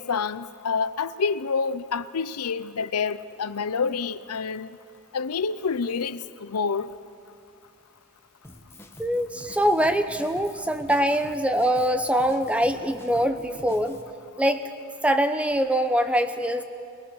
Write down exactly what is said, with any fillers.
songs. Uh, as we grow, we appreciate the depth, a melody, and a meaningful lyrics more. So very true. Sometimes a song I ignored before, like suddenly you know what I feel.